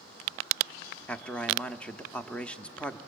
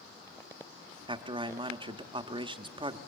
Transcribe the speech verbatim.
After I monitored the operation's progress.